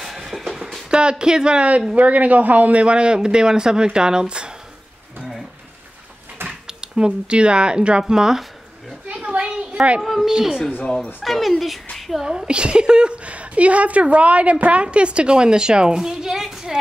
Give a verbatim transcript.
The kids wanna. We're gonna go home. They wanna. They wanna stop at McDonald's. All right. We'll do that and drop them off. Yeah. All right. This is all the stuff. I'm in the show. you, you have to ride and practice to go in the show. You did it today.